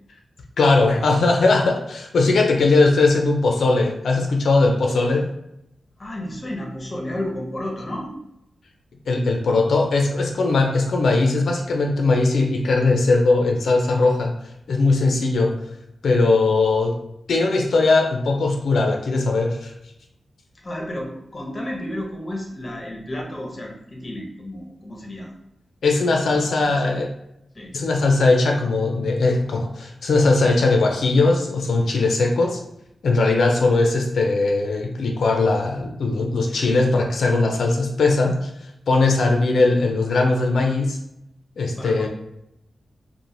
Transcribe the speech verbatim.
Claro. Pues fíjate que el día de ustedes haciendo un pozole. ¿Has escuchado del pozole? Ah, me suena pozole, algo con poroto, ¿no? El, el poroto es, es, con ma- es con maíz, es básicamente maíz y, y carne de cerdo en salsa roja. Es muy sencillo, pero tiene una historia un poco oscura. ¿La quieres saber? A ver, pero contame primero cómo es la, el plato, o sea, ¿qué tiene? ¿Cómo, cómo sería? Es una ¿Cómo se salsa, hace? eh, Sí. es una salsa hecha como de, eh, como, es una salsa hecha de guajillos o son chiles secos. En realidad solo es este licuar la- lo- los chiles para que se haga una salsa espesa. Pones a hervir el- el- los granos del maíz. Para, co- Este,